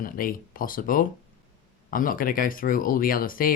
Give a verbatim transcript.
Definitely possible. I'm not going to go through all the other theories.